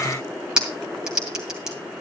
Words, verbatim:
(no speech)